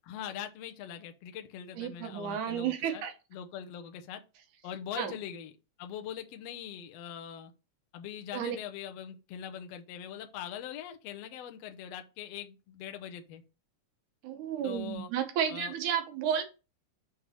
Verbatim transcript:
हाँ, रात में ही चला गया। क्रिकेट खेलते हे थे मैंने वहाँ के भगवान! लोगों के साथ, लोकल लोगों के साथ और बॉल हाँ। चली गई। अब वो बोले कि नहीं अ, अभी जाने दे, अभी अब हम खेलना बंद करते हैं। मैं बोला पागल हो गया यार, खेलना क्या बंद करते हो? रात के एक डेढ़ बजे थे। ओह! तो रात को एक डेढ़ अ बजे आप बॉल